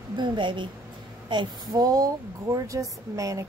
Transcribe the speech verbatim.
Boom, baby. A full, gorgeous manicure.